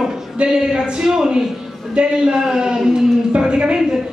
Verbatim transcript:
delle relazioni, del, praticamente